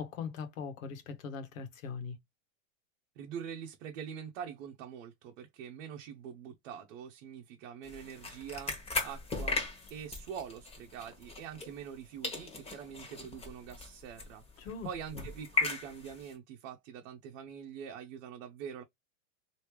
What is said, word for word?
O conta poco rispetto ad altre azioni? Ridurre gli sprechi alimentari conta molto perché meno cibo buttato significa meno energia, acqua e suolo sprecati e anche meno rifiuti che chiaramente producono gas serra. Poi Giusto. anche piccoli cambiamenti fatti da tante famiglie aiutano davvero